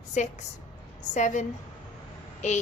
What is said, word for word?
six, seven,